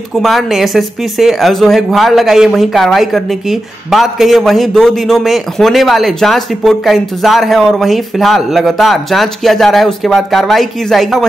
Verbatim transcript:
कुमार ने एसएसपी से जो है गुहार लगाई है वहीं कार्रवाई करने की बात कही है। वहीं दो दिनों में होने वाले जांच रिपोर्ट का इंतजार है और वहीं फिलहाल लगातार जांच किया जा रहा है, उसके बाद कार्रवाई की जाएगी।